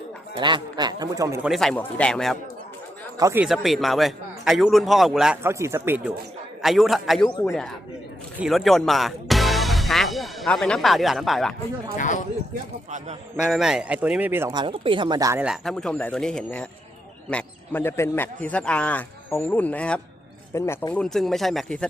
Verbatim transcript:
นะท่านผู้ชมเห็นคนที่ใส่หมวกสีแดงไหมครับเขาขี่สปีดมาเว้ยอายุรุ่นพ่อกูแล้วเขาขี่สปีดอยู่อายุอายุกูเนี่ยขี่รถยนต์มาฮะเอาเป็นน้ำเปล่าดีกว่าน้ำเปล่าดีกว่าไม่ไม่ไม่ไอตัวนี้ไม่ปีสองพันก็ปีธรรมดานี่แหละท่านผู้ชมแต่ตัวนี้เห็นนะฮะแม็กมันจะเป็นแม็ก ที เซด อาร์ ตรงรุ่นนะครับเป็นแม็กตรงรุ่นซึ่งไม่ใช่แม็ก ที เซด